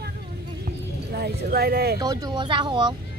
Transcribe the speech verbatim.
Này, sữa dây đây. Cô chú có ra hồ không?